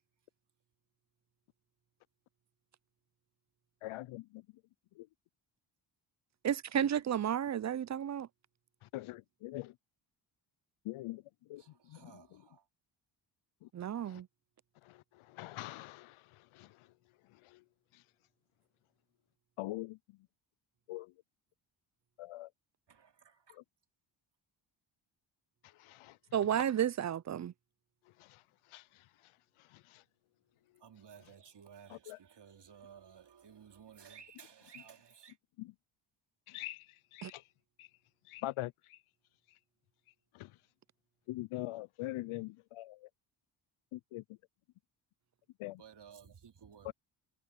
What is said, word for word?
It's Kendrick Lamar. Is that what you're talking about? No. So why this album? I'm glad that you asked because uh, it was one of his albums. My bad. It was uh, better than. Uh, but um, people were